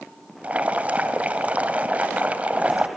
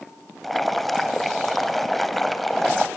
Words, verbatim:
(no speech)